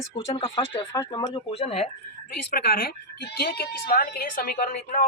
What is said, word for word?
इस क्वेश्चन का first first number जो क्वेश्चन है जो इस प्रकार है कि के के किस मान के लिए समीकरण इतना